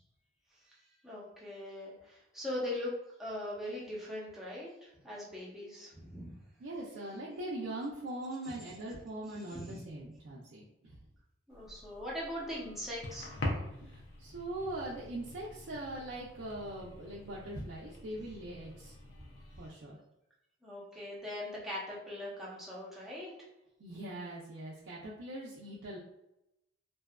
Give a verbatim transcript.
Okay. So they look uh, very different, right? As babies. Yes, uh, like their young form and adult form are not the same, Chansey. Oh, so what about the insects? So uh, the insects uh, like uh, like butterflies, they will lay eggs for sure. Okay, then the caterpillar comes out, right? Yes, yes. Caterpillars eat a